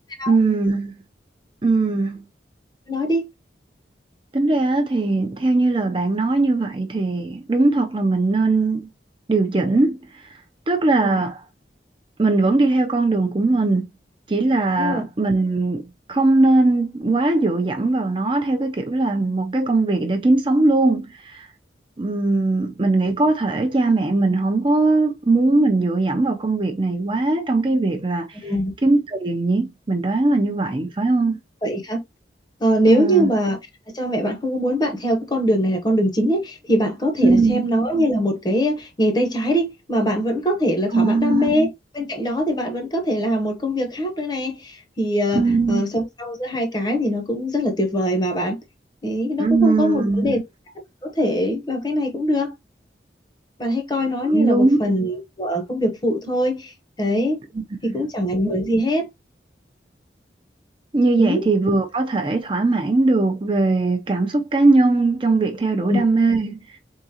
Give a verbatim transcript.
Ừm, ừm. Nói đi. Tính ra á thì theo như lời bạn nói như vậy thì đúng thật là mình nên điều chỉnh. Tức là mình vẫn đi theo con đường của mình, chỉ là Ừm. mình không nên quá dựa dẫm vào nó theo cái kiểu là một cái công việc để kiếm sống luôn. Ừm, mình nghĩ có thể cha mẹ mình hổng có muốn mình dựa dẫm vào công việc này quá trong cái việc là Ừm. kiếm tiền nhỉ? Mình đoán là như vậy, phải hông? Vậy hả? Ờ, nếu như Ừm. mà, à, cha mẹ bạn không có muốn bạn theo cái con đường này là con đường chính ấy, thì bạn có thể là Ừm. xem nó như là một cái nghề tay trái đi, mà bạn vẫn có thể là thỏa mãn đam mê. Ờ. Bên cạnh đó thì bạn vẫn có thể làm một công việc khác nữa này, thì, ờ, ờ, Ừm. song song giữa hai cái thì nó cũng rất là tuyệt vời mà bạn. Đấy, nó cũng không có một vấn đề Ừm. có thể làm cái này cũng được. Bạn hãy coi nó như Cũng là một đúng. phần của công việc phụ thôi, đấy, thì cũng chẳng ảnh hưởng gì hết. Như vậy Ừm. thì vừa có thể thỏa mãn được về cảm xúc cá nhân trong việc theo đuổi Ừm. đam mê.